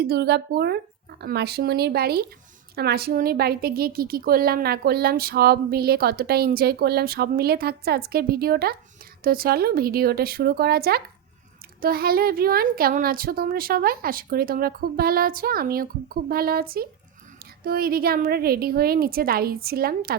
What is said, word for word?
দুর্গাপুর মাসিমণির বাড়ি। মাসিমণির বাড়িতে গিয়ে কি কি করলাম না করলাম সব মিলে, কতটা এনজয় করলাম সব মিলে থাকছে আজকের ভিডিওটা। তো চলো ভিডিওটা শুরু করা যাক। তো হ্যালো এভরিওয়ান, কেমন আছো তোমরা সবাই? আশা করি তোমরা খুব ভালো আছো, আমিও খুব খুব ভালো আছি। তো এইদিকে আমরা রেডি হয়ে নিচে দাঁড়িয়েছিলাম,